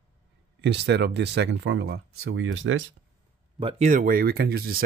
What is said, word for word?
instead of this second formula. So we use this. But either way, we can use the